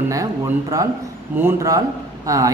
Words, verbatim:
ஒன்றால் மூன்றால்